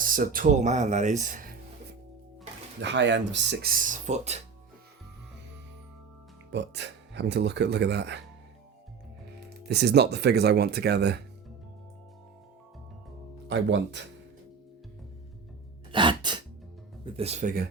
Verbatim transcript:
That's a tall man, that is. The high end of six foot. But having to look at look at that. This is not the figures I want together. I want that with this figure.